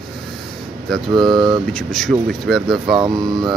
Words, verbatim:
dat we een beetje beschuldigd werden van uh,